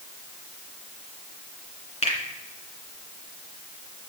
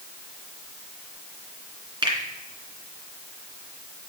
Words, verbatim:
(no speech)